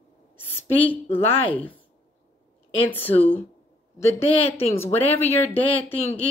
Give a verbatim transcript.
Speak life into the dead things, whatever your dead thing is.